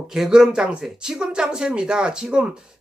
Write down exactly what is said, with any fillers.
개그름 장세, 지금 장세입니다. 지금